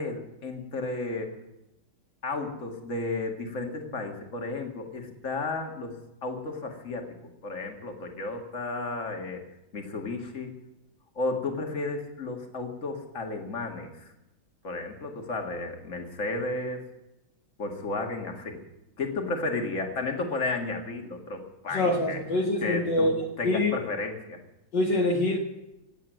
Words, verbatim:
entre autos de diferentes países. Por ejemplo, está los autos asiáticos, por ejemplo, Toyota, eh, Mitsubishi, o tú prefieres los autos alemanes, por ejemplo, tú sabes, Mercedes, Volkswagen, así. ¿Qué tú preferirías? También tú puedes añadir otros países Claro, o sea, si tú dices que, que tú tengas elegir, preferencia. tú dices elegir